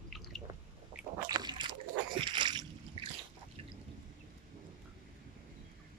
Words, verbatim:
(no speech)